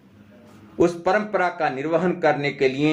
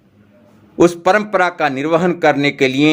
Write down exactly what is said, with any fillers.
उस परंपरा का निर्वहन करने के लिए